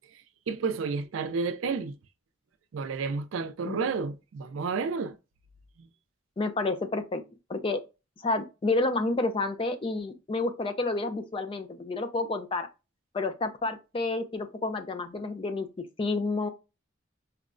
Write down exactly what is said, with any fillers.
Y pues hoy es tarde de peli. No le demos tanto ruedo. Vamos a verla. Me parece perfecto, porque, o sea, viene lo más interesante y me gustaría que lo vieras visualmente, porque yo te lo puedo contar, pero esta parte tiene un poco más de, más de, de misticismo,